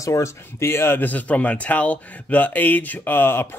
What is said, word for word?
source. The uh, this is from Mattel. The age uh,